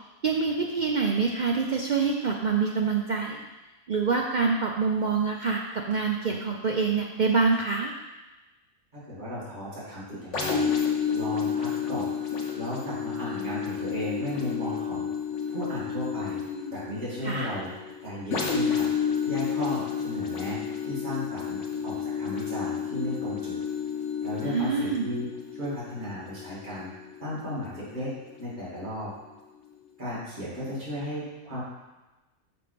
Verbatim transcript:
ยังมีวิธีไหนไหมคะที่จะช่วยให้กลับมามีกำลังใจหรือว่าการปรับมุมมองอะค่ะกับงานเขียนของตัวเองเนี่ยได้บ้างคะถ้าเกิดว่าเราท้อจากทำกิจกรรมลองพักก่อนแล้วกลับมาอ่านงานของตัวเองด้วยมุมมองของผู้อ่านทั่วไปแบบนี้จะช่วยให้เราใจเย็นขึ้นค่ะแยกข้อเสนอแนะที่สร้างสรรค์ออกจากคำวิจารณ์ที่ไม่ตรงจุดแล้วเลือกเอาสิ่งที่ช่วยพัฒนาไปใช้กันตั้งเป้าหมายเล็กๆในแต่ละรอบการเขียนก็จะช่วยให้ความ